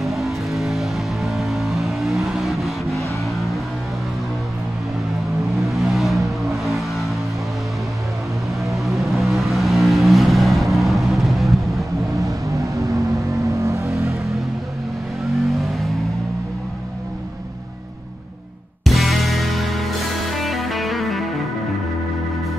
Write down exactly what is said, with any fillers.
(no speech)